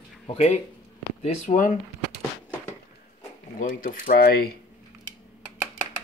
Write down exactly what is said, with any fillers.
Okay, this one I'm going to fry